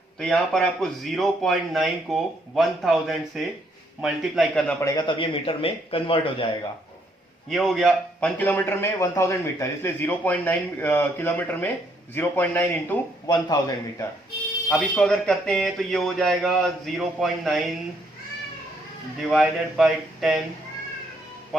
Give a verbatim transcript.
तो यहाँ पर आपको ज़ीरो पॉइंट नाइन को वन थाउजेंड से मल्टीप्लाई करना पड़ेगा, तब ये मीटर में कन्वर्ट हो जाएगा। ये हो गया वन किलोमीटर में वन थाउजेंड मीटर, इसलिए ज़ीरो पॉइंट नाइन किलोमीटर में zero point nine into one thousand metre. अब इसको अगर करते हैं तो ये हो जाएगा zero point nine divided by ten